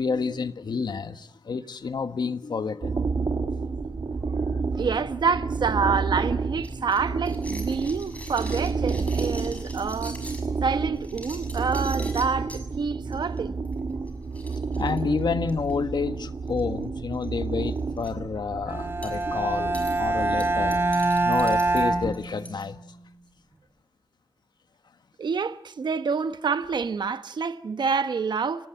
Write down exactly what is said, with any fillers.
Fear isn't illness, it's you know being forgotten. Yes, that uh, line hits hard. Like being forgotten is a silent wound uh, that keeps hurting. And even in old age homes, you know they wait for uh, for a call or a letter, you know a face they recognize. Yet they don't complain much. Like their love